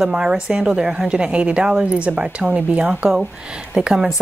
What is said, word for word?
The Myra sandal, they're one hundred eighty dollars. These are by Tony Bianco. They come in